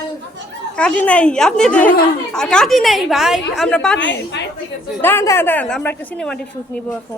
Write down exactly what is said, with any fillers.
কাটি নাই আপনি তো কাটি নাই ভাই আমরা পাটি দাঁড়ান দাঁড়ান দাঁড়ান আমরা একটা সিনেমাটিক শুট নিব এখন